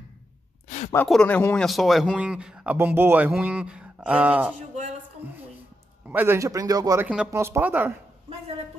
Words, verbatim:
Mas a corona é ruim, a sol é ruim, a bamboa é ruim. A, a gente julgou elas como ruim. Mas a gente aprendeu agora que não é pro nosso paladar. Mas ela é